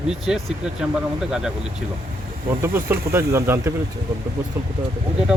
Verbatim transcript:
বিচে সিক্রেট চেম্বারের মধ্যে গাঁজাগুলি ছিল। গন্তব্যস্থল কোথায় জানতে পেরেছেন? গন্তব্যস্থল কোথায়?